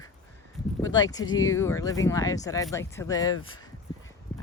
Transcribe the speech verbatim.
would like to do or living lives that I'd like to live.